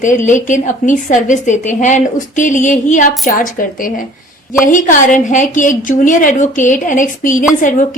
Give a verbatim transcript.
लेकिन अपनी सर्विस देते हैं एंड उसके लिए ही आप चार्ज करते हैं। यही कारण है कि एक junior advocate and experience advocate